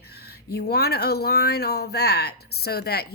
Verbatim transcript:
You want to align all that so that